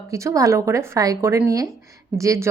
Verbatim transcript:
কিছু ভালো করে ফ্রাই করে নিয়ে যে